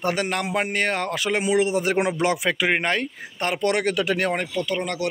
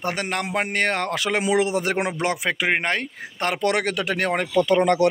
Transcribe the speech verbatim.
তাদের নাম্বার নিয়ে, আসলে মূলত তাদের কোনো ব্লক ফ্যাক্টরি নাই, তারপরেও কিন্তু এটা নিয়ে অনেক প্রতারণা করে।